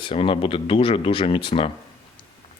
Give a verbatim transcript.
Вона буде дуже-дуже міцна.